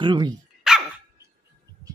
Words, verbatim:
Ruby.